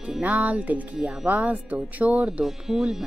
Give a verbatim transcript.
नाल, दिल की आवाज, दो चोर, दो फूल।